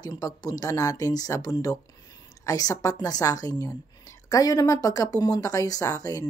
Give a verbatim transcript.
yung pagpunta natin sa bundok ay sapat na sa akin yun. Kayo naman pagka pumunta kayo sa akin,